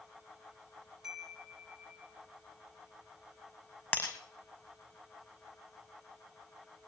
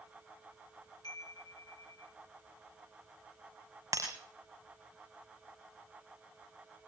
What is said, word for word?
(no speech)